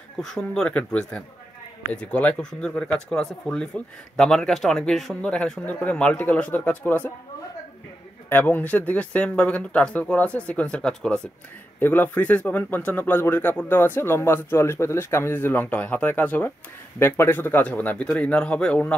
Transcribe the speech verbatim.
খুব সুন্দর একটা ড্রেস দেখেন, এই যে গলায় খুব সুন্দর করে কাজ করা আছে, ফুললি ফুল। দামানের কাজটা অনেক বেশি সুন্দর, এখানে সুন্দর করে মাল্টি কালার সুতার কাজ করা আছে এবং নিচের দিকে সেম ভাবে কিন্তু টার্সেল করা আছে, সিকোয়েন্সের কাজ করা আছে। এগুলা ফ্রি সাইজ পাবেন, পঞ্চান্ন প্লাস বডির কাপড় দেওয়া আছে, লম্বা আছে চুয়াল্লিশ পঁয়তাল্লিশ, কামিজের যে লংটা হয়, হাতায় কাজ হবে, ব্যাক পার্টে শুধু কাজ হবে না, ভিতরে ইনার হবে, ওড়না